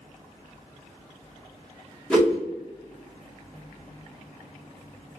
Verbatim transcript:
(no speech)